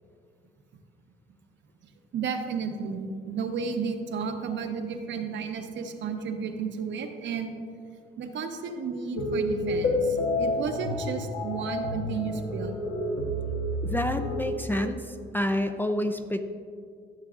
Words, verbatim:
Definitely. The way they talk about the different dynasties contributing to it and the constant need for defense. It wasn't just one continuous build. That makes sense. I always pick